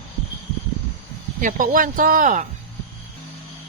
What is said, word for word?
เดี๋ยวพ่ออ้วนก็